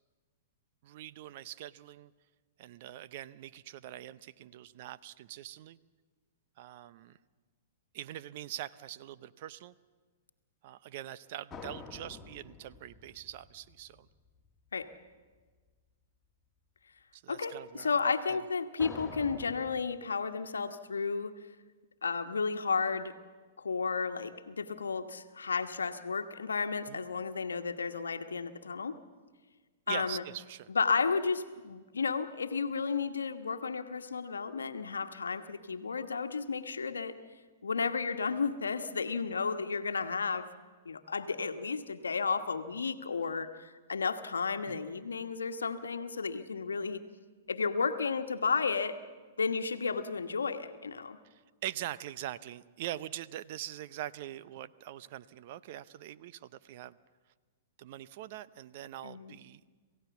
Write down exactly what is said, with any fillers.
redoing my scheduling, and uh, again, making sure that I am taking those naps consistently. Um, even if it means sacrificing a little bit of personal. Uh, again, that's, that, that'll just be a temporary basis, obviously, so. Right. So that's okay, kind of so I think that people can generally power themselves through uh, really hard core, like difficult, high stress work environments as long as they know that there's a light at the end of the tunnel. Yes, um, yes, for sure. But I would just, you know, if you really need to work on your personal development and have time for the keyboards, I would just make sure that whenever you're done with this, that you know that you're going to have, you know, a day, at least a day off a week or enough time in the evenings or something so that you can really, if you're working to buy it, then you should be able to enjoy it, you know? Exactly, exactly. Yeah, which is, this is exactly what I was kind of thinking about. Okay, after the eight weeks, I'll definitely have the money for that, and then I'll mm-hmm. be